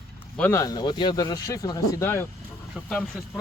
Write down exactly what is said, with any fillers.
Банально. От я навіть з шифінга сідаю, щоб там щось